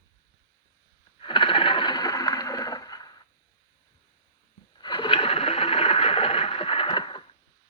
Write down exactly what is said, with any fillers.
(no speech)